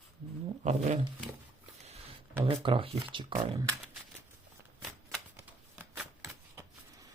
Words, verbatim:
Ну, але, але крах їх чекаємо.